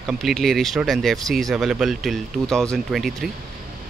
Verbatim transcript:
completely restored, and the F C is available till two thousand twenty-three.